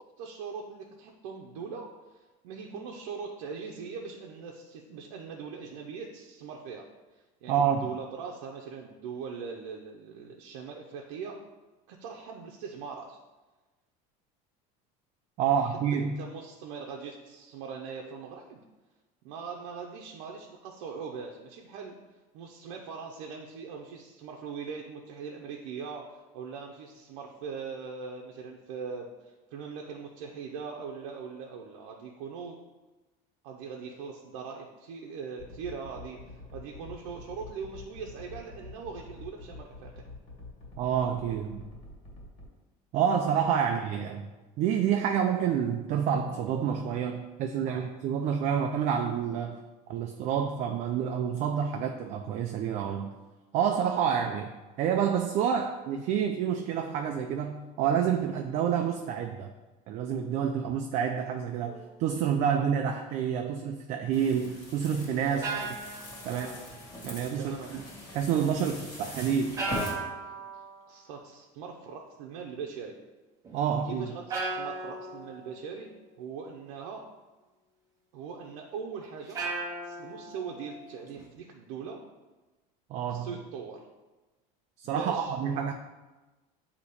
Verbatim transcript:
حتى الشروط اللي كتحطهم الدوله ما كيكونوش شروط تعجيزيه باش ان باش ان دوله اجنبيه تستثمر فيها. يعني آه. الدوله براسها مثلا الدول الشمال افريقيه كترحب بالاستثمارات. اه انت مستثمر غادي تستثمر هنايا في المغرب ما ما غاديش ما غاديش تلقى صعوبات، ماشي بحال مستثمر فرنسي غيمشي او يمشي يستثمر في الولايات المتحده الامريكيه ولا يمشي يستثمر في مثلا في في المملكه المتحده او لا او لا او لا غادي يكونوا غادي غادي يخلص الضرائب كثيره، غادي غادي يكونوا شروط اللي هما شويه صعيبه لانه غيجي دوله في شمال افريقيا. اه اكيد. اه صراحه يعني دي دي حاجه ممكن ترفع اقتصاداتنا شويه، بحيث ان يعني اقتصاداتنا شويه معتمده على على الاستيراد، فلما نبقى بنصدر حاجات تبقى كويسه لينا. اه صراحه يعني هي بس بس هو ان في في مشكله في حاجه زي كده، هو لازم تبقى الدوله مستعده، يعني لازم الدول تبقى مستعده حاجه زي كده، تصرف بقى البنيه تحتيه، تصرف في تاهيل، تصرف في ناس، تمام؟ يعني تصرف بحيث ان البشر يستحملين. تستثمر في راس المال البشري. اه كيفاش غتستثمر في راس المال البشري؟ هو انها هو ان اول حاجه المستوى ديال التعليم في ديك الدوله اه خصو يتطور. الصراحه دي حاجه